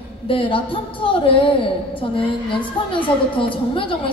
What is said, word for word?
네, 라탄투어를 저는 연습하면서부터 정말 정말